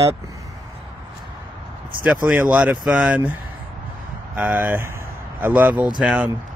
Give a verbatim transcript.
up. It's definitely a lot of fun. Uh, I love Old Town.